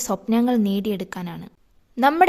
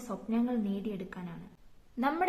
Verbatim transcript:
സ്വപ്നങ്ങൾ നേടിയെടുക്കാനാണ്. നമ്മുടെ